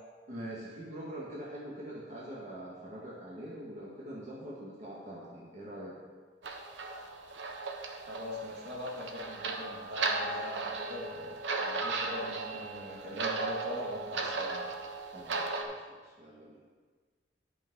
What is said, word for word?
ماشي، في بروجرام كده حلو كده كنت عايز ابقى افرجك عليه، ولو كده نظبط ونطلعوا طلعتين، ايه رأيك؟ خلاص ماشي، انا بعت لك لينك البروجرام بتاعنا ونظبط كده، ولو كده برضه ممكن نكلمك كده نتفرج ونروح على السينما. خلاص ماشي، يلا بينا.